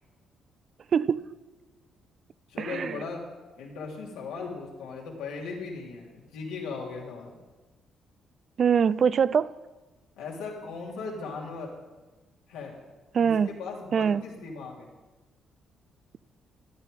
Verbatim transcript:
चलो एक बड़ा इंटरेस्टिंग सवाल पूछता हूँ, ये तो पहेली भी नहीं है, जीके का हो गया सवाल। हम्म, पूछो तो। ऐसा कौन सा जानवर है हम्म। जिसके पास हम्म। बत्तीस दिमाग है?